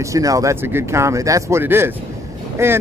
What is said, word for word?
You know, that's a good comment. That's what it is. And